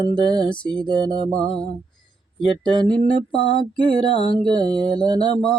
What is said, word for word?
அந்த சீதனமா எட்ட நின்று பார்க்குறாங்க ஏளனமா.